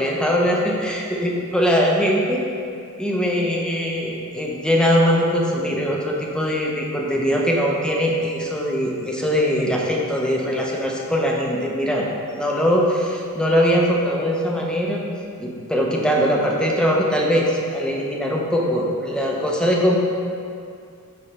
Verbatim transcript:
hablar con la gente y me he llenado más de consumir otro tipo de, de contenido que no tiene eso de eso del afecto, de relacionarse con la gente. Mira, no lo, no lo había enfocado de esa manera, pero quitando la parte del trabajo, tal vez al eliminar un poco la cosa de